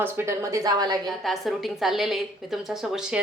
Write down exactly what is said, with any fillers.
हॉस्पिटलमध्ये जावं लागेल. आता असं रुटीन चाललेलं आहे, मी तुमच्यासोबत शेअर